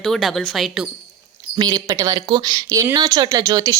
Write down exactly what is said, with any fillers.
Two double five two. మీరు ఇప్పటి వరకు ఎన్నో చోట్ల జ్యోతిష్